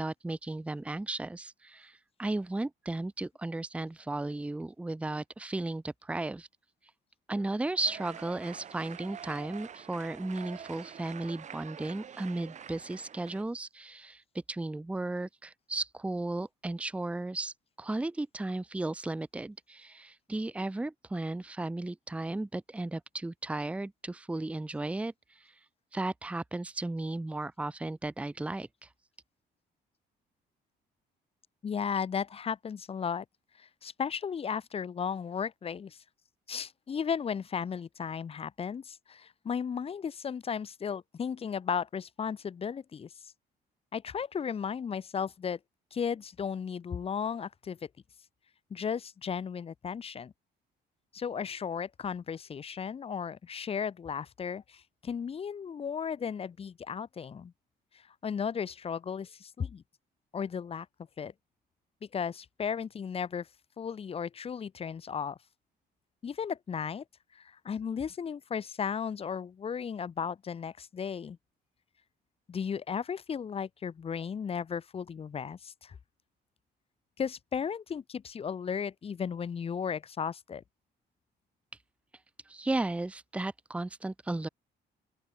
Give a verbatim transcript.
without making them anxious. I want them to understand value without feeling deprived. Another struggle is finding time for meaningful family bonding amid busy schedules between work, school, and chores. Quality time feels limited. Do you ever plan family time but end up too tired to fully enjoy it? That happens to me more often than I'd like. Yeah, that happens a lot, especially after long work days. Even when family time happens, my mind is sometimes still thinking about responsibilities. I try to remind myself that kids don't need long activities, just genuine attention. So, a short conversation or shared laughter can mean more than a big outing. Another struggle is sleep or the lack of it, because parenting never fully or truly turns off. Even at night, I'm listening for sounds or worrying about the next day. Do you ever feel like your brain never fully rests? Because parenting keeps you alert even when you're exhausted. Yes, that constant alert